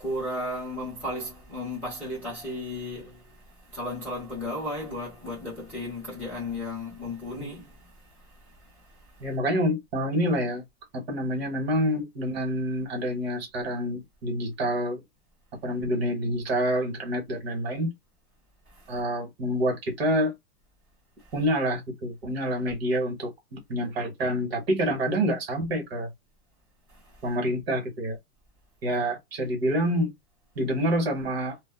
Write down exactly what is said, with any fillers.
kurang memfasilitasi calon-calon pegawai buat buat dapetin kerjaan yang mumpuni. Ya makanya uh, inilah ya apa namanya memang dengan adanya sekarang digital apa namanya dunia digital, internet dan lain-lain uh, membuat kita punyalah gitu, punyalah media untuk menyampaikan, tapi kadang-kadang nggak sampai ke pemerintah gitu ya. Ya bisa dibilang didengar sama